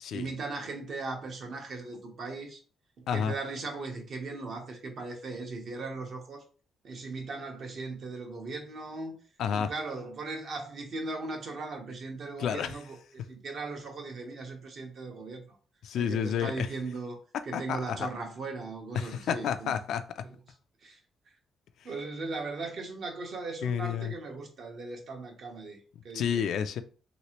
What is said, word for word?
Sí. Imitan a gente, a personajes de tu país, que te da Ajá. risa porque dices, qué bien lo haces, que parece, ¿eh? Si cierran los ojos y se imitan al presidente del gobierno. Y Ajá. claro, ponen a- diciendo alguna chorrada al presidente del Claro. gobierno, y si cierran los ojos dice, mira, es el presidente del gobierno, el Sí, que sí, te sí. está diciendo que tengo la chorra afuera o cosas así. Entonces, pues la verdad es que es una cosa, es Qué un arte que genial. me gusta, el del stand-up comedy, que Sí, dices, ese.